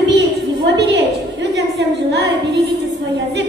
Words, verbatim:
Любить, его беречь. Людям всем желаю, берегите свой язык.